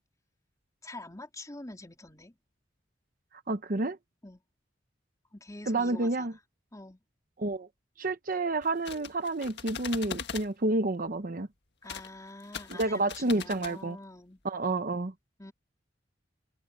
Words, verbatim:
잘 안 맞추면 재밌던데. 아, 그래? 어. 그럼 계속 나는 그냥, 이어가잖아. 어. 어, 출제하는 사람의 기분이 그냥 좋은 건가 봐, 그냥. 아, 아, 내가 잘 맞추는 입장 말고. 맞추면. 어, 어, 어. 음,